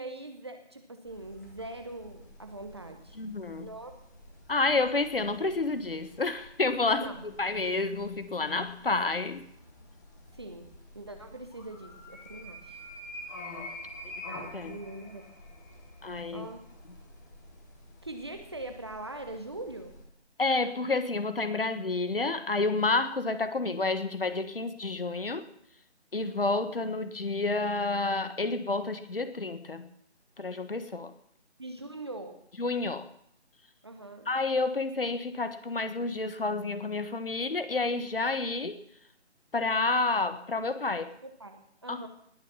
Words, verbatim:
aí, tipo assim, zero à vontade. Uhum. Nossa, Ah, eu pensei, eu não preciso disso. Eu vou lá não, assistir o pai mesmo, fico lá na paz. sim, ainda não precisa disso, eu também acho. É. Uhum. Aí. Ó, que dia que você ia pra lá? Era julho? É, porque assim, eu vou estar em Brasília, aí o Marcos vai estar comigo. Aí a gente vai dia quinze de junho e volta no dia. Ele volta acho que dia trinta pra João Pessoa. De junho. Junho. Aham. Aí eu pensei em ficar, tipo, mais uns dias sozinha com a minha família e aí já ir pra, pra o meu pai. Meu pai. Ah, Aham.